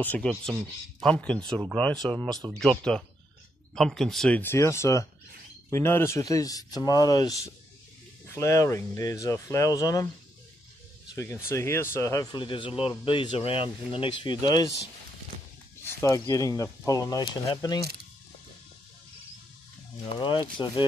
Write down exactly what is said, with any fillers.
Also got some pumpkins sort of growing, so I must have dropped a pumpkin seeds here. So we notice with these tomatoes flowering, there's uh, flowers on them, so we can see here. So hopefully there's a lot of bees around in the next few days. Start getting the pollination happening. Alright, so there